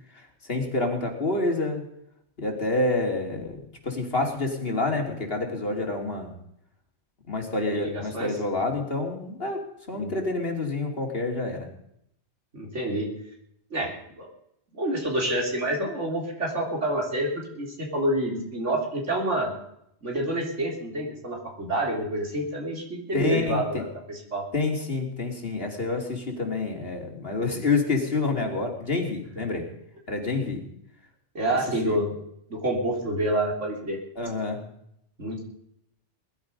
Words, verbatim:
sem esperar muita coisa e até, tipo assim, fácil de assimilar, né? Porque cada episódio era uma, uma Tem história, uma história ligações? isolada, então, é, só um Uhum. entretenimentozinho qualquer já era. Entendi. É, vamos ver se eu dou chance, mas eu, eu vou ficar só focado na série, porque você falou de spin-off, tem até uma, uma de adolescência, não tem questão na faculdade, alguma coisa assim, também acho que teve Tem, derivado da, da tem, principal. tem sim, tem sim. Essa eu assisti também, é, mas eu, eu esqueci o nome agora. Gen V, lembrei. Era Gen V. É assim, Assisti. do, do composto V lá, pode crer. Aham. Muito.